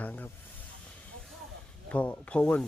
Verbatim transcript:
ครับพอพอวัน